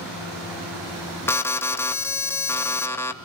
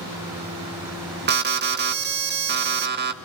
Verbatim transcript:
(no speech)